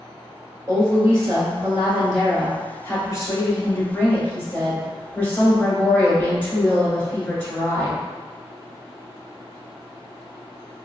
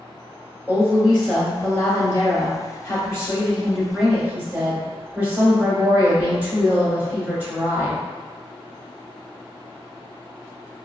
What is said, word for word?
Old Louisa, the lavandera, had persuaded him to bring it, he said, her son Gregorio being too ill of a fever to ride.